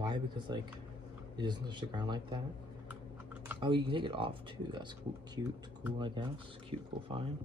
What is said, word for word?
Why? Because like it doesn't touch the ground like that. Oh, you can take it off too. That's cool, cute, cool, I guess. Cute, cool, fine.